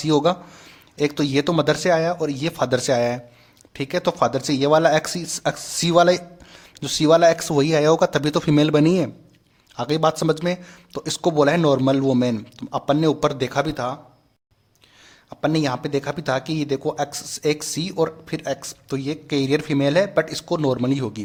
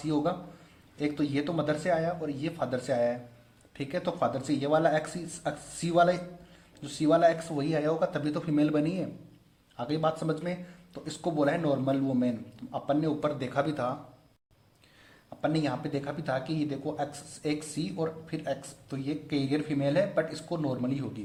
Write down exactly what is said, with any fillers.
होगा। एक तो ये तो मदर से आया और ये फादर से आया है, ठीक है। तो फादर से ये वाला एक्स सी वाला जो सी वाला एक्स वही आया होगा, तभी तो फीमेल बनी है। आ गई बात समझ में। तो इसको बोला है नॉर्मल वुमेन। तो अपन ने ऊपर देखा भी था, अपन ने यहाँ पे देखा भी था कि ये देखो एक्स एक सी और फिर एक्स, तो ये कैरियर फीमेल है बट इसको नॉर्मली होगी।